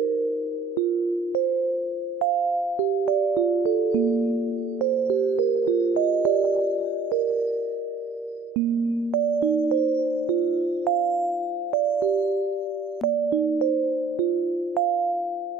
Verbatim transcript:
(no speech)